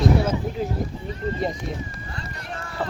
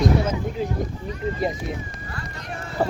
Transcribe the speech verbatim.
નીકળી નીકળી ગયા છીએ